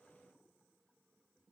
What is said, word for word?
(no speech)